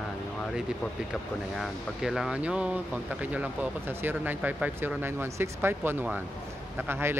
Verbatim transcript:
Yung uh, ready for pick up ko na yan. Pag kailangan nyo, kontakin nyo lang po ako sa zero nine five five zero nine one six five one one. Naka-highlight